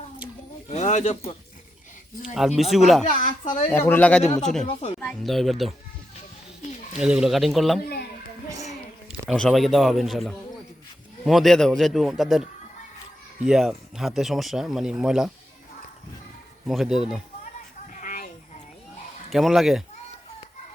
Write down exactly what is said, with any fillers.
আর বিচিগুলা এখন লাগাই দিব বুঝছো নি দাও এবার দাও এই যেগুলো কাটিং করলাম এখন সবাইকে দেওয়া হবে ইনশাল্লাহ মোহ দিয়ে দাও যেহেতু তাদের ইয়া হাতে সমস্যা মানে ময়লা মুখে দিয়ে দাও কেমন লাগে